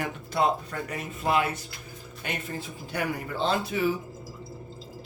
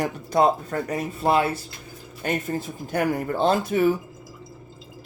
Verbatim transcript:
At the top to prevent any flies, anything to contaminate. But on to